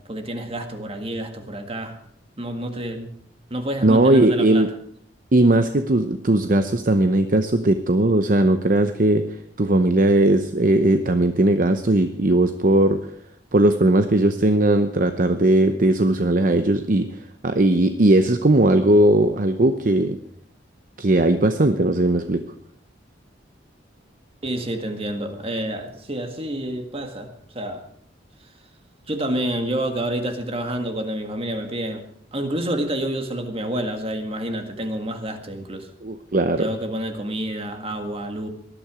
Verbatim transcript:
porque tienes gasto por aquí, gasto por acá, no, no te, no puedes No, y, mantenerte la plata. y, y más que tus, tus gastos, también hay gastos de todo. O sea, no creas que tu familia es, eh, eh, también tiene gastos y, y vos por, por los problemas que ellos tengan, tratar de, de solucionarles a ellos. Y, a- y, y eso es como algo, algo que, que hay bastante, no sé si me explico. Sí, sí, te entiendo. Eh, sí, así pasa. O sea, yo también, yo que ahorita estoy trabajando cuando mi familia me pide, ah, incluso ahorita yo vivo solo con mi abuela, o sea, imagínate, tengo más gasto incluso. Tengo Claro. que poner comida, agua, luz.